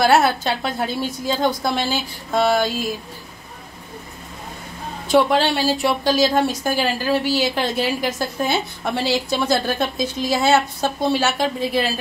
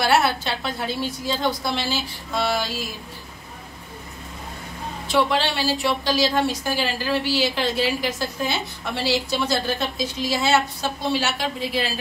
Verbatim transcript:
चार पांच हरी मिर्च लिया था, उसका मैंने आ, ये चॉपर में मैंने चॉप कर लिया था। मिक्सर ग्राइंडर में भी ये ग्राइंड कर सकते हैं। और मैंने एक चम्मच अदरक का पेस्ट लिया है। आप सबको मिलाकर ग्राइंडर